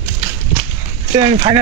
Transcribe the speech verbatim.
final